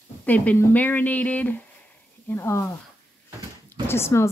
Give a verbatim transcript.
They've been marinated, and oh, it just smells